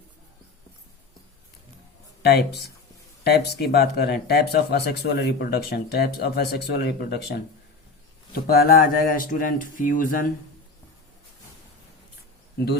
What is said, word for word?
Types types की बात कर रहे हैं, types of asexual reproduction, types of asexual reproduction. तो पहला आ जाएगा स्टूडेंट फ्यूजन,